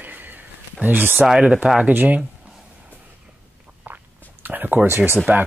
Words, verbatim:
There's the side of the packaging. And of course, here's the back